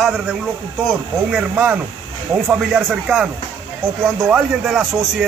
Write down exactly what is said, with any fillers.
padre de un locutor o un hermano o un familiar cercano, o cuando alguien de la sociedad